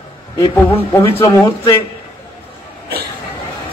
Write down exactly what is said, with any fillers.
এই পবিত্র মুহূর্তে